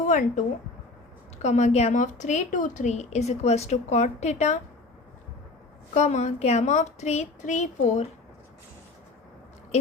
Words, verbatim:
one two comma gamma of three two three is equals to cot theta comma gamma of three three four